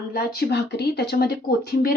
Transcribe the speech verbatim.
तांदळाची भाकरी, त्याच्यामध्ये कोथिंबीर